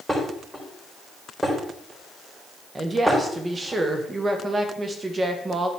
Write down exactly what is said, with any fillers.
And yes, to be sure, you recollect Mister Jack Malt